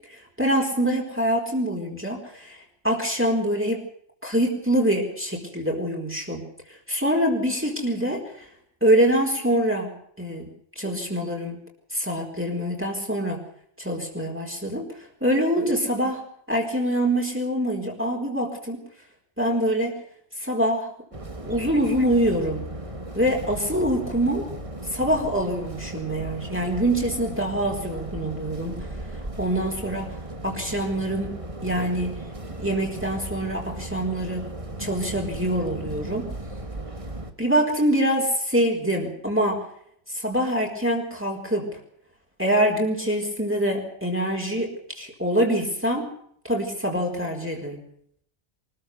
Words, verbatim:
Ben aslında hep hayatım boyunca akşam böyle hep kayıtlı bir şekilde uyumuşum. Sonra bir şekilde öğleden sonra e, çalışmalarım, saatlerim öğleden sonra çalışmaya başladım. Öyle olunca sabah erken uyanma şey olmayınca abi baktım ben böyle sabah uzun uzun uyuyorum. Ve asıl uykumu sabah alıyormuşum meğer. Yani gün içerisinde daha az yorgun oluyorum. Ondan sonra akşamlarım yani yemekten sonra akşamları çalışabiliyor oluyorum. Bir baktım biraz sevdim ama sabah erken kalkıp eğer gün içerisinde de enerjik olabilsem tabii ki sabahı tercih ederim.